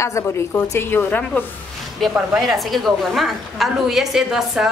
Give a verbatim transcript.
आजभोलिको चाहिँ यो राम्रो व्यापार भइरहेछ कि गाउँघरमा आलु यसै दस छ